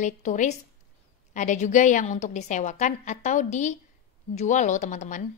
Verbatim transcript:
milik turis, ada juga yang untuk disewakan atau dijual loh teman-teman.